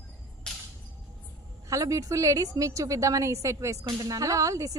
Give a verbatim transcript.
Hello beautiful ladies, మీకు చూపిద్దామని ఈ సెట్ వేసుకుంటున్నాను. Hello all, this